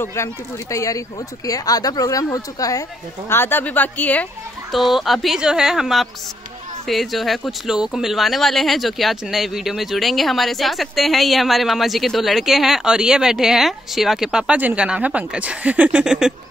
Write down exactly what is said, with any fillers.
Programme की पूरी तैयारी हो चुकी है, आधा प्रोग्राम हो चुका है, आधा भी बाकी है। तो अभी जो है हम आपसे जो है कुछ लोगों को मिलवाने वाले हैं जो कि आज नए वीडियो में जुड़ेंगे हमारे साथ। देख सकते हैं ये हमारे मामा जी के दो लड़के हैं और ये बैठे हैं शिवा के पापा जिनका नाम है पंकज।